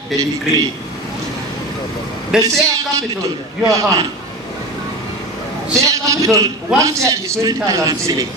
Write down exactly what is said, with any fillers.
the decree. The share capital, Your Honor. Share capital, one share is twenty thousand shillings.